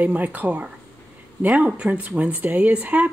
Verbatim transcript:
my car. Now Prince Wednesday is happy.